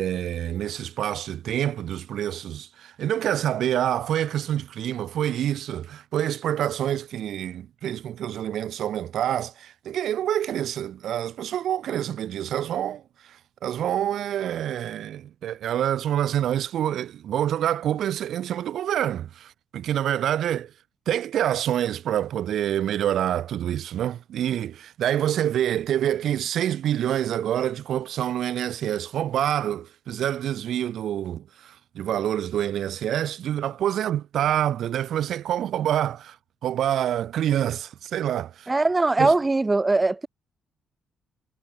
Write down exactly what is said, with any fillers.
é, nesse espaço de tempo dos preços. Ele não quer saber, ah, foi a questão de clima, foi isso, foi exportações que fez com que os alimentos aumentassem. Ninguém não vai querer, sa- as pessoas não vão querer saber disso, elas vão, elas vão, é, é, elas vão falar assim, não, isso, vão jogar a culpa em, ci- em cima do governo, porque na verdade tem que ter ações para poder melhorar tudo isso, né? E daí você vê, teve aqui seis bilhões agora de corrupção no I N S S, roubaram, fizeram desvio do de valores do I N S S, de aposentado, né? Falou assim, como roubar, roubar criança, sei lá. É, não, é horrível. É, é